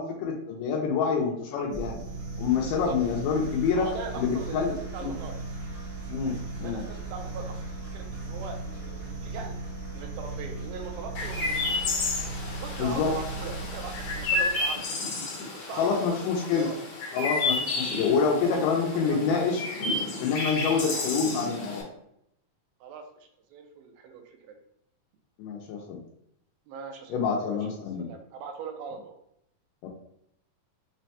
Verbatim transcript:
فكره غياب الوعي وانتشار الجهل هم سبب من الاسباب الكبيره اللي بتخلي امم هو الجهل من الطرفين من المتلقي بالظبط. خلاص مفيش مشكله خلاص مفيش مشكله ولو كده كمان ممكن نتناقش ان احنا نزود الحلول عن الموضوع. خلاص قشطه زي الفل. حلوه الفكره دي. ماشي يا استاذ. ماشي. ابعت يا استاذ. هبعته لك على طول.